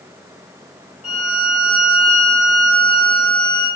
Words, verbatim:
(no speech)